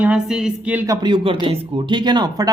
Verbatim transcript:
यहाँ से स्केल का प्रयोग करते हैं इसको, ठीक है ना। फटाफट